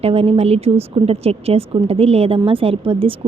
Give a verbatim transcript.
పెట్టవని మళ్ళీ చూసుకుంటుంది, చెక్ చేసుకుంటుంది. లేదమ్మా సరిపోద్ది,